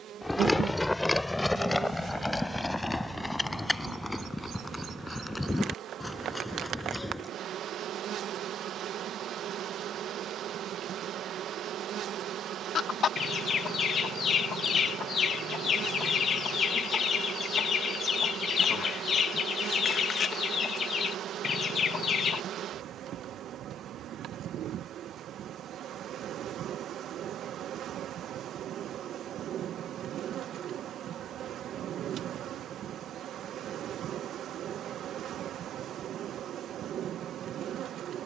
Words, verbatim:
Mhm.